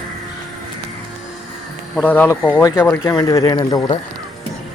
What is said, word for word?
ഇവിടെ ഒരാൾ കോവയ്ക്ക പറിക്കാൻ വേണ്ടി വരികയാണ് എൻ്റെ കൂടെ.